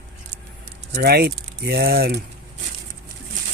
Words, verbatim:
Right, yan.